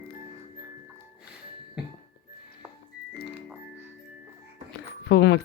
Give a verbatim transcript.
Фу,